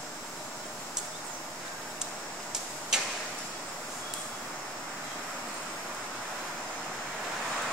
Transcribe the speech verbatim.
(no speech)